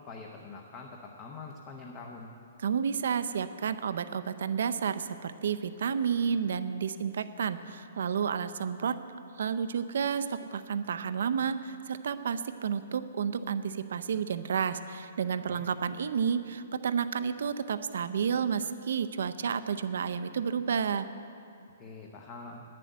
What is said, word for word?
supaya peternakan tetap aman sepanjang tahun? Kamu bisa siapkan obat-obatan dasar seperti vitamin dan disinfektan, lalu alat semprot, lalu juga stok pakan tahan lama, serta plastik penutup untuk antisipasi hujan deras. Dengan perlengkapan ini, peternakan itu tetap stabil meski cuaca atau jumlah ayam itu berubah. Oke, paham.